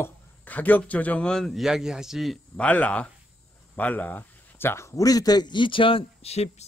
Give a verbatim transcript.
가격 조정은 이야기하지 말라. 말라. 자, 우리 주택 이천십사